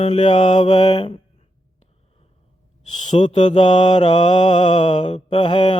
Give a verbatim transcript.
ਲਿਆਵੈ ਸੁਤ ਦਾਰਾ ਪਹਿ